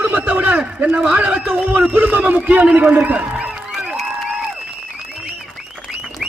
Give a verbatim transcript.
குடும்பத்தை விட என்ன வாழ வச்ச ஒவ்வொரு குடும்பமும் முக்கியம் இன்னைக்கு வந்திருக்காரு.